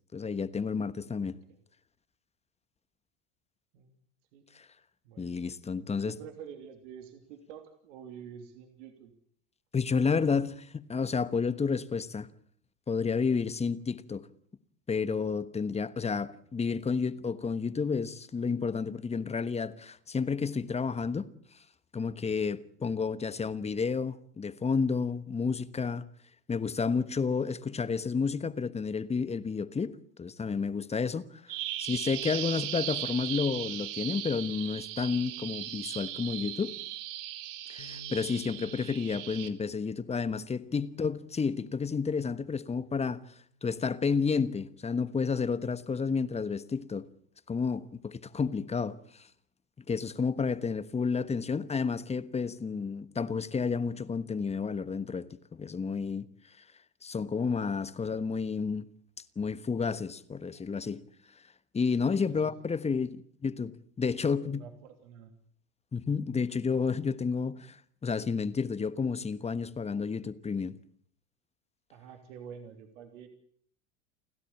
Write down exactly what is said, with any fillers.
Entonces ahí ya tengo el martes también. Mm, sí, bueno. Listo, ¿Tú qué entonces, preferirías, vivir sin TikTok o vivir sin YouTube? pues yo la verdad, o sea, apoyo tu respuesta. Podría vivir sin TikTok, pero tendría, o sea, vivir con, Yu- o con YouTube es lo importante porque yo en realidad, siempre que estoy trabajando, como que pongo ya sea un video de fondo, música. Me gusta mucho escuchar esa música, pero tener el, vi- el videoclip, entonces también me gusta eso. Sí sé que algunas plataformas lo, lo tienen, pero no es tan como visual como YouTube. Pero sí, siempre preferiría pues mil veces YouTube. Además que TikTok, sí, TikTok es interesante, pero es como para tú estar pendiente. O sea, no puedes hacer otras cosas mientras ves TikTok. Es como un poquito complicado. Que eso es como para tener full atención. Además que pues mm, tampoco es que haya mucho contenido de valor dentro de TikTok. Es muy, son como más cosas muy, muy fugaces, por decirlo así. Y no, y siempre va a Sí, preferir YouTube. De hecho, no aporta nada. ujú, de hecho, yo, yo tengo, o sea, sin mentirte, yo como cinco años pagando YouTube Premium. Ah, qué bueno, yo pagué